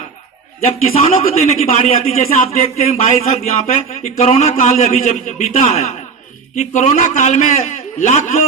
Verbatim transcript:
जब किसानों को देने की बारी आती, जैसे आप देखते हैं भाई साहब यहाँ पे कि कोरोना काल अभी जब बीता है कि कोरोना काल में लाखों